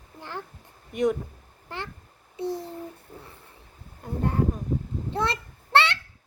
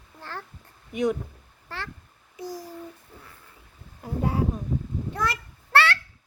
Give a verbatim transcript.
นักหยุดนักปีนดังๆหยุด